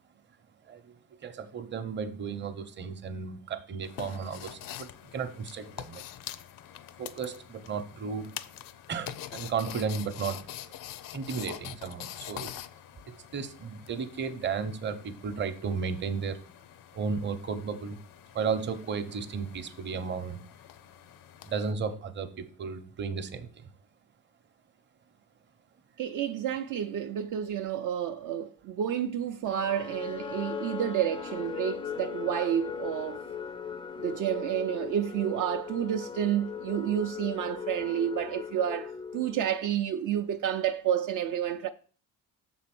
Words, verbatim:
and we can support them by doing all those things and cutting their form and all those things, but we cannot instruct them like focused but not rude, and confident but not intimidating someone. So it's this delicate dance where people try to maintain their own workout bubble while also coexisting peacefully among dozens of other people doing the same thing. E- Exactly, be- because you know, uh, uh, going too far in e- either direction breaks that vibe of the gym. And you know, if you are too distant, you you seem unfriendly. But if you are too chatty, you you become that person everyone tries